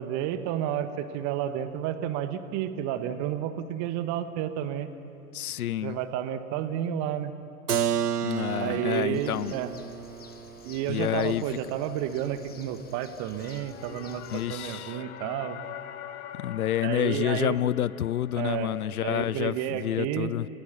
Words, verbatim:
então na hora que você estiver lá dentro vai ser mais difícil. Lá dentro eu não vou conseguir ajudar você também. Você Sim. vai estar meio que sozinho lá, né? É, é, Aí, então. é. E eu E já tava, aí pô, já fica. tava brigando aqui com meus pais também, tava numa situação meio Ixi. ruim e tal. Daí a Aí, energia já aí, muda tudo, né, mano? é, aí Já, eu já briguei vira aqui, tudo.